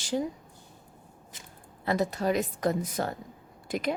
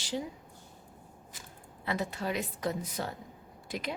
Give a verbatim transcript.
and the third is concern. ठीक है.